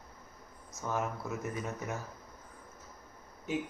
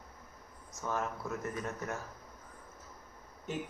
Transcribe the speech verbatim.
seorang guru di Dinatila. Ik